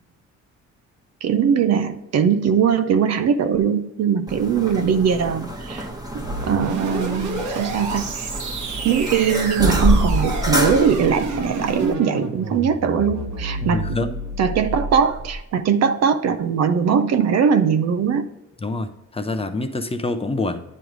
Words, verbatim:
Kiểu như là kiểu như chị quên chị quên hẳn cái tựa luôn, nhưng mà kiểu như là bây giờ ờ, sao sao ta, muốn im nhưng mà không còn một nửa gì để lại để lại giống vậy, không nhớ tựa luôn. Mà cho trên top top, mà trên top top là mọi người post cái bài đó rất là nhiều luôn á. Đúng rồi, thật ra là mít tơ Siro cũng buồn.